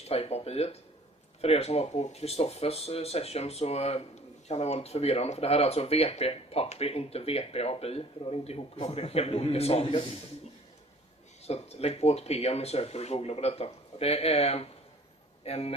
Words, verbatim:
thaipartiet. För er som var på Kristoffers session så kan det vara lite förvirrande. För det här är alltså V P-pappi, inte V P-A P I. Rör inte ihop något, det är helt olika saker. Så att, lägg på ett P om ni söker och googlar på detta. Det är en